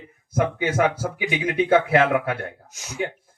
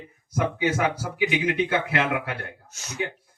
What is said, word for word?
सबके साथ सबकी डिग्निटी का ख्याल रखा जाएगा। ठीक है।